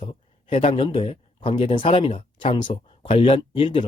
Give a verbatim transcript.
해당 연도에 관계된 사람이나 장소, 관련 일들을